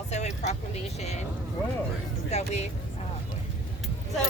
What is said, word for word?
Also a proclamation. Wow. So we, so